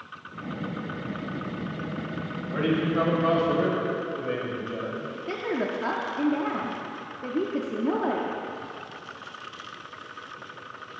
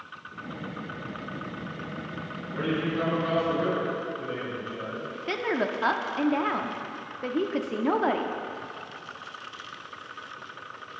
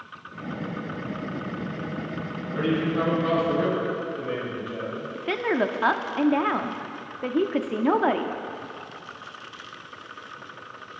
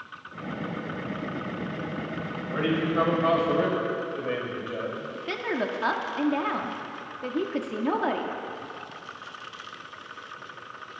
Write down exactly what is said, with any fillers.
"Where do you come across the river?" demanded the judge. Fiddler looked up and down, but he could see nobody.